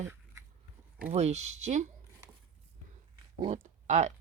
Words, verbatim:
вищі. От, а